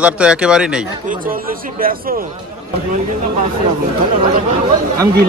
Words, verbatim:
বাজার তো একেবারেই নেই।